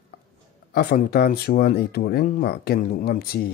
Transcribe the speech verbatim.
a fanu tan chuan eitur engmah ken luh ngam chi